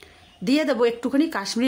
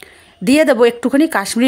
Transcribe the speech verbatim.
দিয়ে দেবো একটুখানি কাশ্মীরি